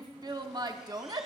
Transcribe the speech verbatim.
Fill my donut